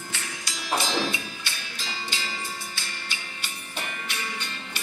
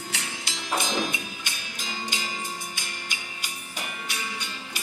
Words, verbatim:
(no speech)